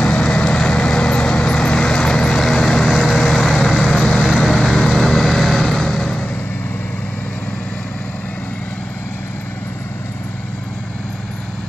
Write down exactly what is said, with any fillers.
(no speech)